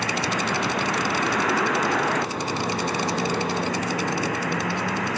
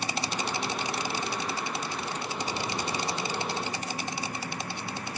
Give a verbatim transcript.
(no speech)